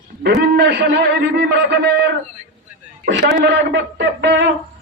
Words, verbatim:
বিভিন্ন সময়ে বিভিন্ন রকমের বক্তব্য